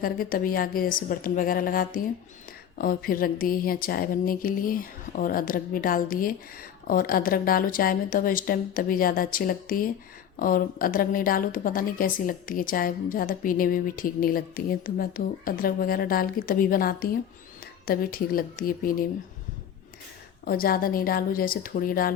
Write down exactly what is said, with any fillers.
करके तभी आगे जैसे बर्तन वगैरह लगाती हूँ। और फिर रख दी है चाय बनने के लिए और अदरक भी डाल दिए। और अदरक डालो चाय में तब इस टाइम तभी ज़्यादा अच्छी लगती है, और अदरक नहीं डालो तो पता नहीं कैसी लगती है चाय, ज़्यादा पीने में भी ठीक नहीं लगती है। तो मैं तो अदरक वगैरह डाल के तभी बनाती हूँ, तभी ठीक लगती है पीने में। और ज़्यादा नहीं डालूँ, जैसे थोड़ी डालूँ